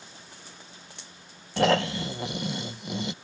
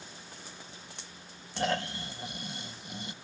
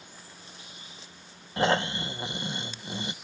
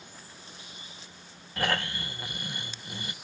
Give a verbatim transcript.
(no speech)